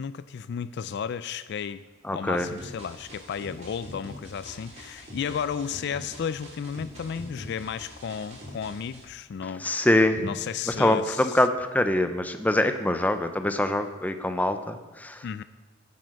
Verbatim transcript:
nunca tive muitas horas, cheguei ao okay. máximo, sei lá, cheguei para aí a Gold ou uma coisa assim. E agora o C S dois ultimamente também joguei mais com, com amigos. Não, Sim, não sei se... mas estava se... um bocado de porcaria, mas, mas é como eu jogo, eu também só jogo aí com malta. Uhum.